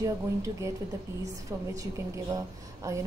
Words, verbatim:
you are going to get with the piece, from which you can give a uh, you know